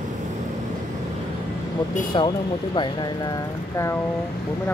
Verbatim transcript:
một T sáu này, một T bảy này là cao bốn mươi lăm